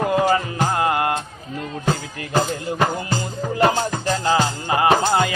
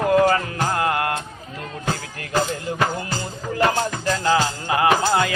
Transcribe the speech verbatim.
అన్నా నువ్వు టివిటిగా వెలుగు మూర్ఖుల మధ్యన అన్నా మాయ